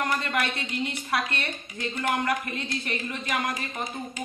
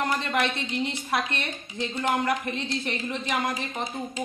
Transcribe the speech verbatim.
আমাদের বাড়িতে জিনিস থাকে যেগুলো আমরা ফেলে দিই সেইগুলো যে আমাদের কত